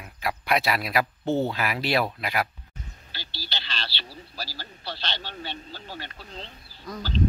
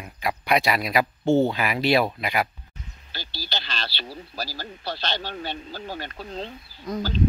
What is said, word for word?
กับพระอาจารย์กันครับปูหางเดียวนะครับตะกี้ก็หาศูนย์วันนี้มันพอซ้ายมันมันมันโมเมนต์คนงุ้มมัน